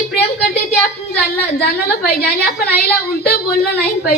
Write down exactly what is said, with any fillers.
प्रेम करते ते आपण जाणलं जाणलं पाहिजे आणि आपण आईला उलट बोललं नाही पाहिजे.